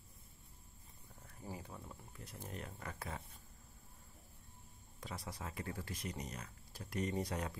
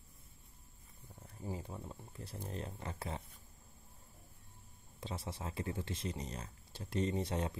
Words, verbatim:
Nah, ini teman-teman, biasanya yang agak terasa sakit itu di sini ya. Jadi ini saya